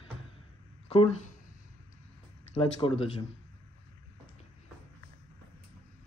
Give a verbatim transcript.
Cool. Let's go to the gym.